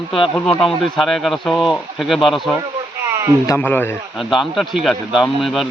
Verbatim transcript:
তো এখন মোটামুটি সাড়ে এগারোশো থেকে বারোশো। দাম ভালো আছে, দামটা ঠিক আছে, দাম এবার